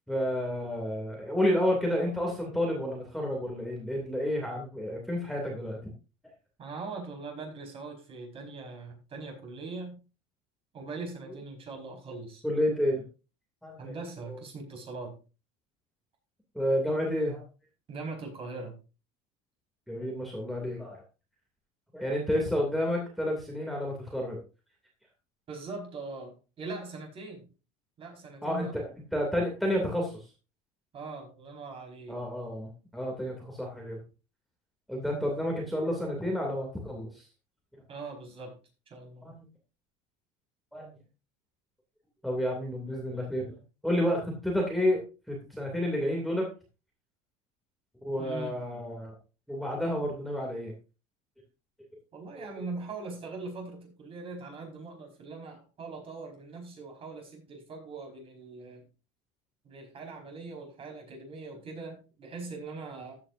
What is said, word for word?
فقولي الاول كده، انت اصلا طالب ولا متخرج ولا ايه ايه إيه عم- فين في حياتك دلوقتي؟ أنا أهوت والله بدرس أهوت في تانية تانية كلية، وبقالي سنتين إن شاء الله أخلص. كلية ايه؟ هندسة قسم اتصالات. جامعة ايه؟ جامعة القاهرة. جميل، ما شاء الله عليك. يعني انت لسه قدامك ثلاث سنين على ما تتخرج. بالظبط اه إيه لا سنتين. لا اه، سنتين انت بقى. انت تاني تانية تخصص. اه الله ينور اه عليك. اه اه تانية تخصص، صح كده. ده انت قدامك ان شاء الله سنتين على ما تخلص. اه بالظبط إن شاء الله. طب يا عمي، باذن الله خير. قول لي بقى خطتك ايه في السنتين اللي جايين دولت، و... مم. وبعدها برضه ناوي على ايه؟ والله يعني أنا بحاول أستغل فترة الكلية ديت على قد ما أقدر في اللي أنا أحاول أطور من نفسي وأحاول أسد الفجوة بين ال بين الحياة العملية والحياة الأكاديمية وكده، بحيث إن أنا